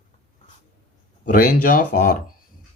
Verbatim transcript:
Range of R.